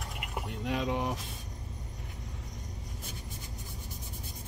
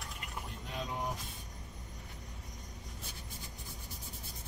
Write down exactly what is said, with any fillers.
Clean that off.